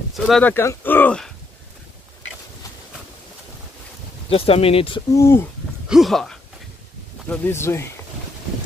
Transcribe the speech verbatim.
So that I can uh, just a minute. Ooh, hoo-ha. Go this way.